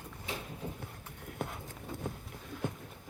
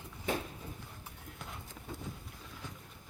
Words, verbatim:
(no speech)